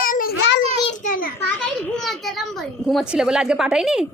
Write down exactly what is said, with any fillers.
ঘুমাচ্ছিলে বলে আজকে পাঠাইনি।